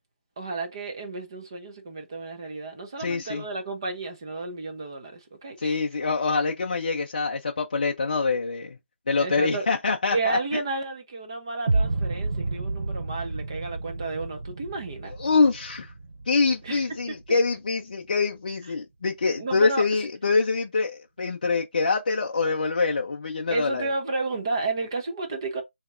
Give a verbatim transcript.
Ojalá que en vez de un sueño se convierta en una realidad. No solamente sí, sí. lo de la compañía, sino lo del millón de dólares, ¿ok? Sí, sí, o ojalá que me llegue esa, esa papeleta, ¿no? De, de, de lotería. Exacto. Que alguien haga de que una mala transferencia, escriba un número mal, le caiga a la cuenta de uno. ¿Tú te imaginas? Uf, qué difícil, qué difícil, qué difícil. De que no, tú, decidí, tú decidí entre, entre quedártelo o devolverlo, un millón de eso dólares. Eso te iba a preguntar, en el caso hipotético